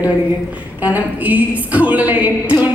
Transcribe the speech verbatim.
കാരണം ഈ സ്കൂളിലെ ഏറ്റവും